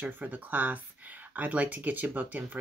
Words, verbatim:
for the class, I'd like to get you booked in for